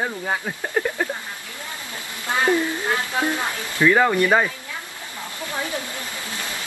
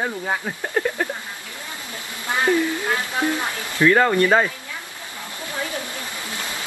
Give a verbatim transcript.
lù ngạn. Thúy đâu, nhìn đây.